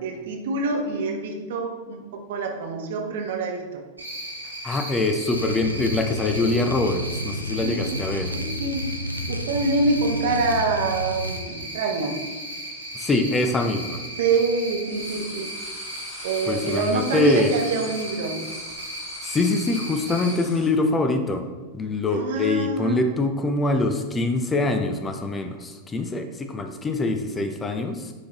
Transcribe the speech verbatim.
el título y he visto un poco la promoción, pero no la he visto. Ah, eh, súper bien. eh, La que sale Julia Roberts. No sé si la llegaste a ver. Sí, sí, que está el nene con cara mm, extraña. Sí, esa misma. Sí, sí, sí, sí. Eh, Pues pero no sabía que imagínate. había un libro. Sí, sí, sí, justamente es mi libro favorito. Lo leí, ponle Ah, tú como a los quince años, más o menos. ¿Quince? Sí, como a los quince, dieciséis años.